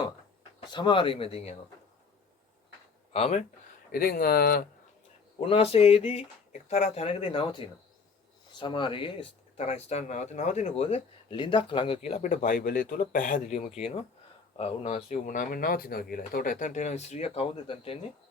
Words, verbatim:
සමහරීම ඉතින් යනවා. ආමෙන්. ඉතින් උන්වහන්සේදී එක්තරා තැනකදී නවතිනවා. සමහරයේ එක්තරා ස්ථාන නවතින නවතිනකොද ලිඳක් ළඟ කියලා අපිට බයිබලයේ තුල පැහැදිලිවම කියනවා උන්වහන්සේ උමනාවෙන් නවතිනවා කියලා. එතකොට එතනට එන ස්ත්‍රිය කවුද එතනට එන්නේ?